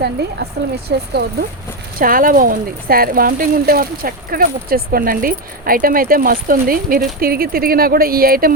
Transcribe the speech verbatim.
అండి అస్సలు మిస్ చేసుకోవద్దు, చాలా బాగుంది శారీ. వామిటింగ్ ఉంటే మాత్రం చక్కగా బుక్ చేసుకోండి అండి. ఐటమ్ అయితే మస్తు ఉంది, మీరు తిరిగి తిరిగినా కూడా ఈ ఐటమ్